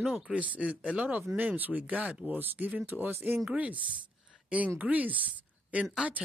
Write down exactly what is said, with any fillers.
No, Chris, a lot of names we got was given to us in Greece. In Greece, in Athens.